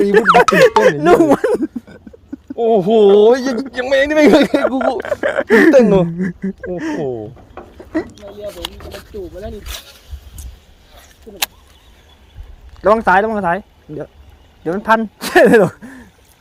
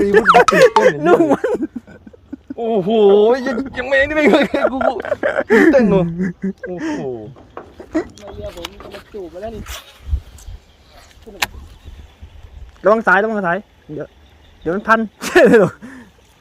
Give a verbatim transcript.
ตีมันลูกมันโอ้โหยังยังไม่นี่ไม่เคยกูเต้นเลยโอ้โหมาเยอะผมมาจูบไปแล้วนี่ระวังสายระวังสายเดี๋ยวเดี๋ยวมันพันใช่เลยหรอ